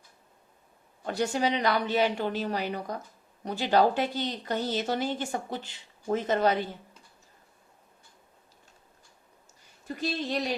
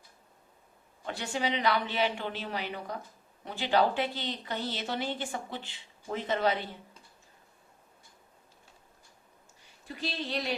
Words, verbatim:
और जैसे मैंने नाम लिया एंटोनियो माइनो का, मुझे डाउट है कि कहीं ये तो नहीं है कि सब कुछ वही करवा रही है, क्योंकि ये